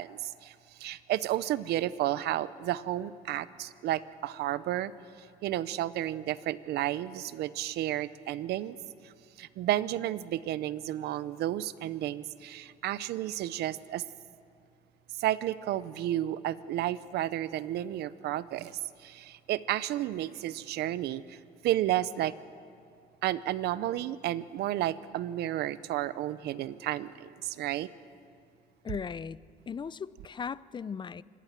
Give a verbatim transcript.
It's also beautiful how the home acts like a harbor, you know, sheltering different lives with shared endings. Benjamin's beginnings among those endings actually suggest a s- cyclical view of life rather than linear progress. It actually makes his journey feel less like an anomaly and more like a mirror to our own hidden timelines, right? Right. And also Captain Mike.